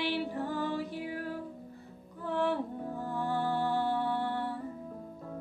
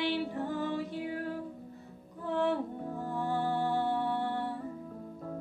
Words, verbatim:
I know you go on.